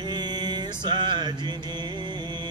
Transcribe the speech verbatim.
ساجدين